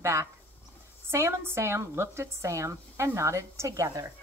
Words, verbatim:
back. Sam and Sam looked at Sam and nodded together.